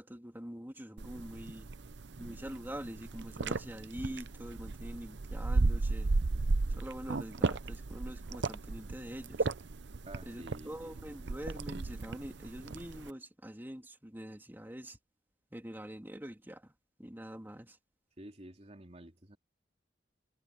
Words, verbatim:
Duran mucho, son como muy, muy saludables y como son aseaditos, mantienen limpiándose. Eso es lo bueno de los gatos, que uno no es como tan pendiente de ellos. Ah, ellos sí. Comen, duermen, se lavan ellos mismos, hacen sus necesidades en el arenero y ya, y nada más. Sí, sí, esos animalitos son